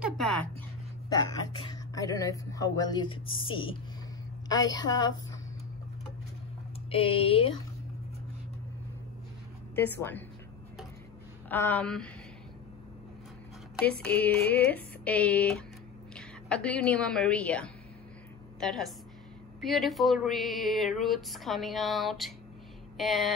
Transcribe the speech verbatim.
the back, back, I don't know if, how well you could see, I have a, this one. Um, this is a Aglaonema Maria that has beautiful roots coming out, and